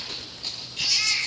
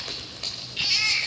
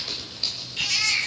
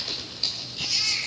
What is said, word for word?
(no speech)